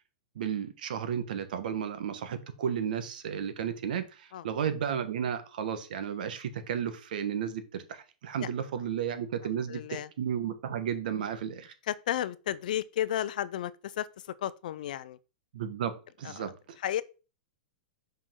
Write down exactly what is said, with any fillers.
بالشهرين تلاتة عقبال ما ما صاحبت كل الناس اللي كانت هناك، آه. لغاية بقى ما بقينا خلاص يعني ما بقاش في تكلُّف في إن الناس دي بترتاح لي، الحمد لله بفضل الله يعني كانت الحمد الناس دي لله. بتحكي لي ومرتاحة جدًا معايا في الآخر. خدتها بالتدريج كده لحد ما اكتسبت ثقتهم يعني. بالضبط، آه، بالضبط. الحقيقة